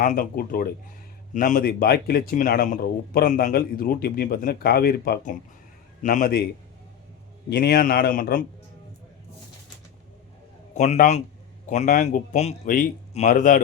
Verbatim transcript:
சாந்தம் கூட்டு ரோடு. நமது பாக்கியலட்சுமி நாடாளுமன்றம் உப்பரந்தாங்கல். இது ரூட் எப்படின்னு பார்த்தீங்கன்னா காவேரி பாக்கம். நமது இணையா நாடாளுமன்றம் கொண்டாங் கொண்டாங்குப்பம் வை மருதாடு